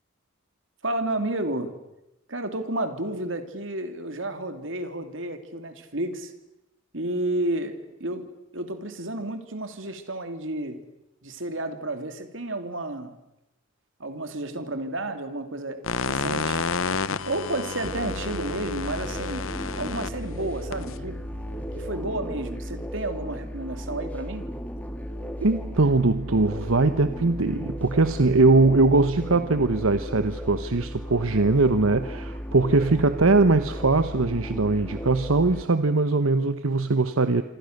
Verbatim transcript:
Fala, meu amigo. Cara, eu tô com uma dúvida aqui. Eu já rodei, rodei aqui o Netflix e eu, eu tô precisando muito de uma sugestão aí de, de seriado para ver. Você tem alguma, alguma sugestão para me dar? De alguma coisa recente? Ou pode ser até antigo mesmo, mas assim, alguma série boa, sabe? Que, que foi boa mesmo. Você tem alguma recomendação aí para mim? Então, doutor, vai depender. Porque assim, eu, eu gosto de categorizar as séries que eu assisto por gênero, né? Porque fica até mais fácil da gente dar uma indicação e saber mais ou menos o que você gostaria